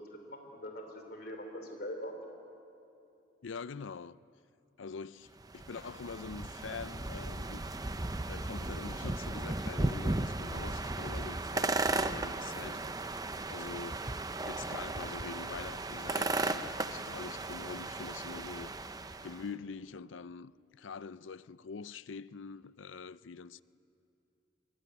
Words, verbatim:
Schritt machen und dann hat sich das mal wieder noch mal so geil gemacht. Ja, genau. Also ich, ich bin auch immer so ein Fan der kompletten Trotz dieser kleinen Also jetzt mal wegen Weihnachten, alles drumherum, ich finde das immer so gemütlich und dann gerade in solchen Großstädten äh, wie dann